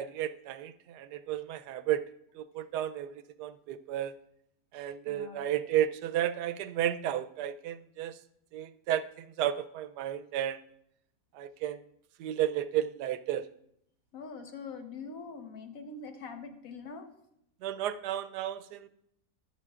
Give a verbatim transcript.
diary at night, and it was my habit to put down everything on paper and uh, Wow. write it so that I can vent out. I can just take that things out of my mind and I can feel a little lighter. Oh, so do you maintaining that habit till now? No, not now. Now, since